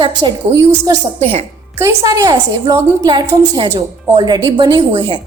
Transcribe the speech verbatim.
Website को use कर सकते हैं। कई सारे ऐसे व्लॉगिंग प्लेटफॉर्म्स हैं जो ऑलरेडी बने हुए हैं